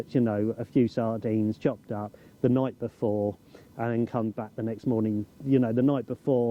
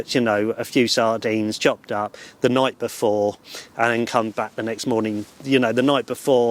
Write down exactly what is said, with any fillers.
You know, a few sardines chopped up the night before and then come back the next morning, you know, the night before.